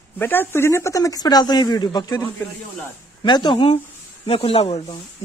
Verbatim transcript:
बेटा तुझे नहीं पता मैं किस पे डालता हूँ ये वीडियो? बकचोदी मत कर। मैं तो हूँ, मैं खुला बोलता हूँ।